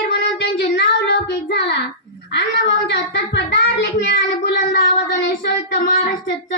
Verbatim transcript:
म्हणून त्यांचे नाव लौकिक झाला. अण्णाभाऊंच्या तत्पर दार लेखणी आणि बुलंद आवाजाने संयुक्त महाराष्ट्र